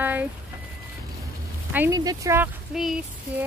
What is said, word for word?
I need the truck, please. Yeah.